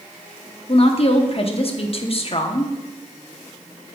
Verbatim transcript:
Will not the old prejudice be too strong?